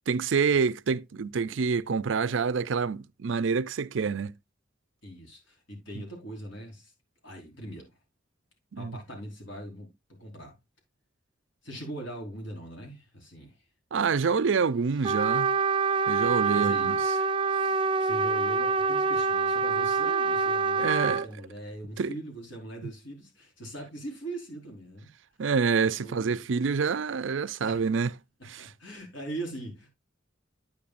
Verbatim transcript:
Tem que ser, tem, tem que comprar já daquela maneira que você quer, né? Isso. E tem outra coisa, né? Aí, primeiro, Hum. apartamento você vai comprar. Você chegou a olhar algum ainda não, né? Assim, Ah, já olhei alguns já. Eu já olhei mas aí, alguns. você já olhou para três pessoas, só para você, você é a mulher, você é a É, mulher e um tri- filho, você é a mulher e dois filhos. Você sabe que isso influencia também, né? é, se fazer Então, filho já, já sabe, né? aí assim,